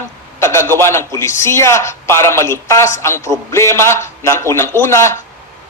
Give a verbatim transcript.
tagagawa ng pulisiya para malutas ang problema ng unang-una